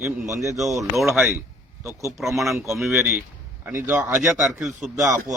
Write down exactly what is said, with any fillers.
म्हणजे जो लोड आहे तो खूप प्रमाणात कमी वेरी आणि जो आज्या तारखेला सुद्धा आपोआप